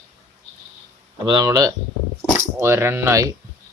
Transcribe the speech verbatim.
അപ്പോൾ നമ്മൾ ഒരെണ്ണമായി